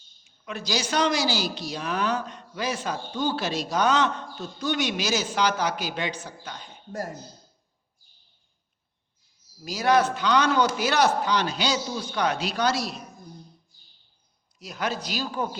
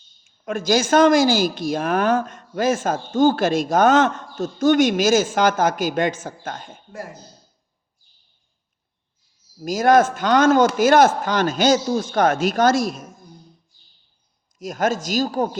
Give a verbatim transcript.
और जैसा मैंने किया वैसा तू करेगा तो तू भी मेरे साथ आके बैठ सकता है। मेरा स्थान वो तेरा स्थान है, तू उसका अधिकारी है। ये हर जीव को